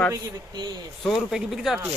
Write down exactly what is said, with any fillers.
रुपए की बिकती है, सौ रुपए की बिक जाती है।